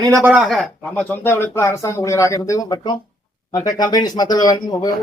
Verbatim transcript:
தனிநபராக நம்ம சொந்த உழைப்பு அரசாங்க ஊழியராக இருந்து மற்றும் மற்ற கம்பெனிஸ் மற்ற